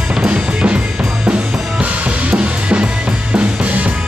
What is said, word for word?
(no speech)